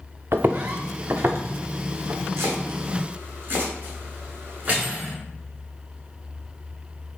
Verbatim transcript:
(no speech)